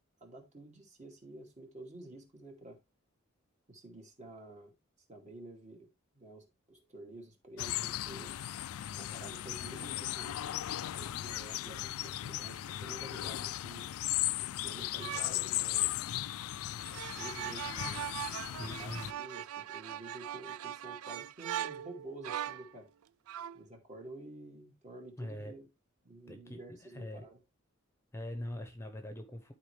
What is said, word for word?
a dar tudo de si, assim, assumir todos os riscos, né, para conseguir se dar, se dar bem, né, ganhar os, os torneios, os prêmios, uma parada que foi muito difícil, são quase que uns robôs, assim, né, cara? Eles acordam e dormem tudo. É, tem que, é, é, não, acho que na verdade eu confundo,